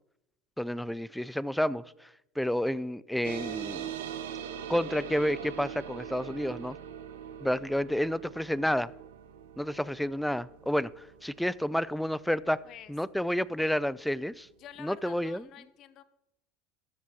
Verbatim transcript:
donde nos beneficiamos ambos. Pero en, en contra, ¿qué, ve- qué pasa con Estados Unidos, no? Prácticamente él no te ofrece nada, no te está ofreciendo nada. O bueno, si quieres tomar como una oferta, Pues no te voy a poner aranceles, yo la no te verdad voy a... no, no entiendo